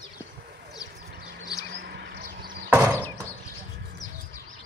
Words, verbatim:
(no speech)